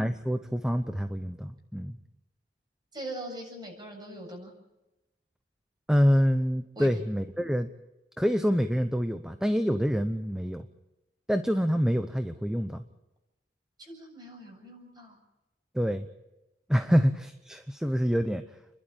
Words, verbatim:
来说，厨房不太会用到。嗯，这个东西是每个人都有的吗？嗯，对，每个人可以说每个人都有吧，但也有的人没有，但就算他没有，他也会用到。就算没有也会用到。对，是不是有点